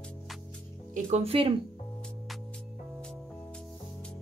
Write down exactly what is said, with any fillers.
y confirmo.